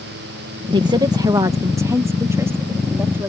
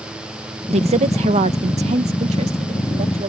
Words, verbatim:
The exhibits herald intense interest in intellectual